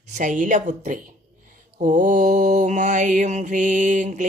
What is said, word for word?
ശൈലപുത്രി. ഓം ഐം ഹ്രീം ക്ലീം